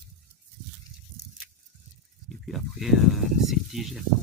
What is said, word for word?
Et puis après, euh, c'était j'ai